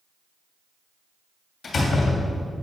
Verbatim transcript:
(no speech)